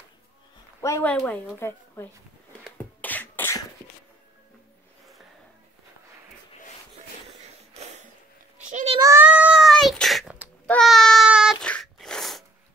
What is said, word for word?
Wait, wait, wait, okay, wait.